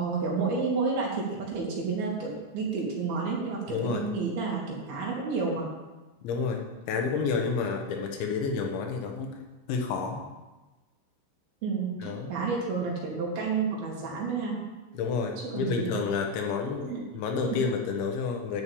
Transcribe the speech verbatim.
Ờ, kiểu, mỗi mỗi loại thịt thì có thể chế biến ra, kiểu, đi tùy từng món ấy, nhưng mà, kiểu, Đúng rồi. mình nghĩ là, kiểu, cá nó cũng nhiều mà. Đúng rồi, cá nó cũng nhiều nhưng mà để mà chế biến được nhiều món thì nó cũng hơi khó. Ừm, Đó. cá thì thường là, kiểu, nấu canh hoặc là rán thôi ha, Đúng rồi, chứ còn như bình thường thì là cái món món đầu tiên mà tớ nấu cho người